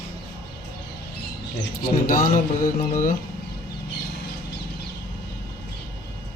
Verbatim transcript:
ನಿಧಾನ ಬರ್ತದೆ ನೋಡೋದು.